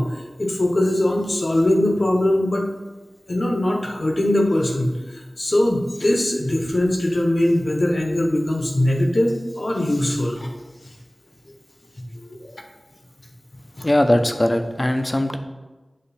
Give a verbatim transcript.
It focuses on solving the problem, but you know, not hurting the person. So this difference determines whether anger becomes negative or useful. Yeah, that's correct. And some